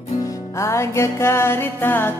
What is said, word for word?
आज्ञाकारिता